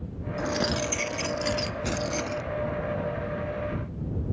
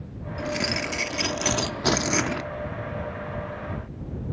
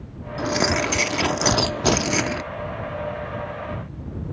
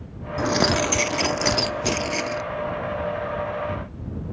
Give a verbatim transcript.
(no speech)